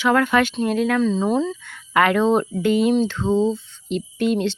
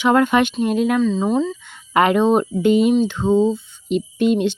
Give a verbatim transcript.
সবার ফার্স্ট নিয়ে নিলাম নুন, আরও ডিম, ধূপ, ইপি, মিষ্টি